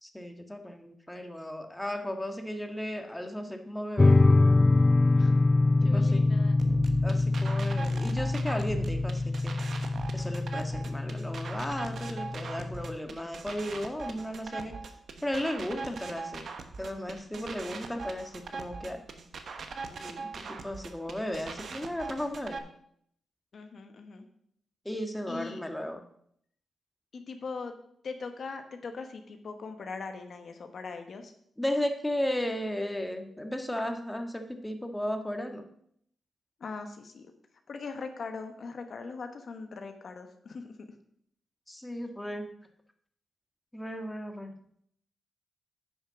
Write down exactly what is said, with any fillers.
Sí, yo también, re luego. Ah, como pasa que yo le alzo así como bebé, tipo así, Chulina. así como bebé. Y yo sé que alguien dijo así que eso le puede hacer mal a los gatos, le puede dar problemas de colon, no, no sé qué. Pero a él le gusta estar así, pero más tipo le gusta estar así como que, tipo así como bebé, así que le agarra un bebé. Ujú, ujú. Y se duerme Y, luego. y tipo, te toca, te toca así, tipo, comprar arena y eso para ellos. Desde que empezó a, a hacer pipí y popó afuera, ¿no? Ah, sí, sí. Porque es re caro, es re caro. Los gatos son re caros. Sí, re, re, re, re.